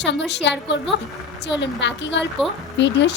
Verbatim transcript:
সঙ্গে শেয়ার করব। চলুন বাকি গল্প ভিডিও